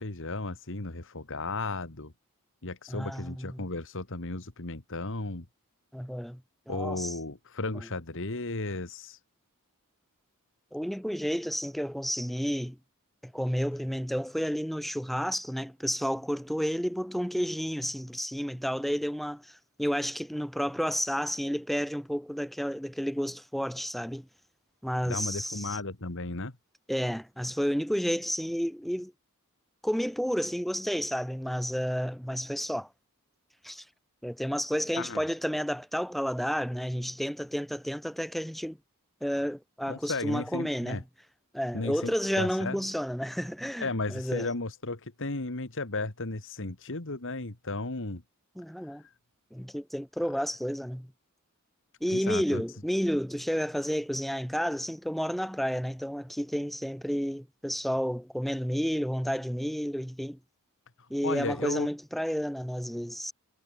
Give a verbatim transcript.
Feijão, assim, no refogado. Yakisoba, que a gente já Ah, conversou, também usa o pimentão. aham. Nossa. Ou frango xadrez. O único jeito, assim, que eu consegui comer o pimentão foi ali no churrasco, né? Que o pessoal cortou ele e botou um queijinho, assim, por cima e tal. Daí deu uma... Eu acho que no próprio assar, assim, ele perde um pouco daquela, daquele gosto forte, sabe? Dá uma Mas... defumada também, né? É, mas foi o único jeito, assim, e, e comi puro, assim, gostei, sabe? Mas, uh, mas foi só. É, tem umas coisas que a gente Ah, pode também adaptar o paladar, né? A gente tenta, tenta, tenta até que a gente uh, consegue, acostuma a nem comer, sempre, né? é, É, nem sempre outras já dá não certo. funcionam, né? É, mas Mas você já é. mostrou que tem mente aberta nesse sentido, né? Então, Não, não. Tem que, tem que provar as coisas, né? E exato. milho, milho, tu chega a fazer cozinhar em casa, assim, porque eu moro na praia, né? Então aqui tem sempre pessoal comendo milho, vontade de milho, enfim. E é Olha, uma coisa eu muito praiana, né, às vezes.